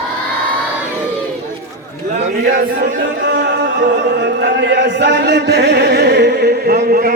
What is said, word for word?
لم يزل لم يزل